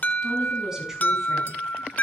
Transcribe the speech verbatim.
Jonathan was a true friend.